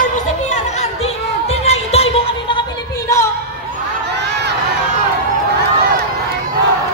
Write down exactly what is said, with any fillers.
Si Piara Andy, dinay-day mo kami mga Pilipino!